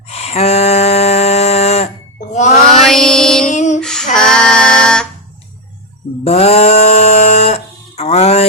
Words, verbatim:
ha ghain ha ba